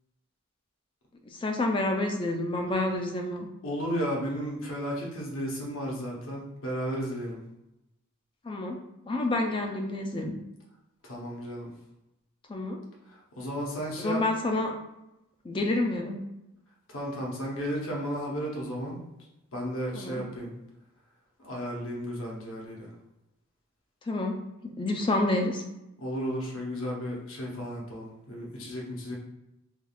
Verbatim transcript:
İstersen beraber izleyelim. Ben bayağıdır izlemiyorum. Olur ya, benim felaket izleyesim var zaten. Beraber izleyelim. Tamam. Ama ben geldiğimde izleyelim. Tamam canım. Tamam. O zaman sen O şey zaman yap. ben sana gelirim ya da. Tamam tamam, sen gelirken bana haber et o zaman. Ben de şey Tamam. yapayım. Ayarlayayım güzelce haliyle. Tamam. Dip soğan da yeriz. Olur olur, şöyle güzel bir şey falan yapalım. Böyle içecek içecek